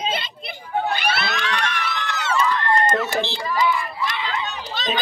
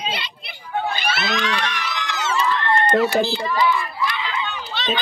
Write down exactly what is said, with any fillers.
Oh,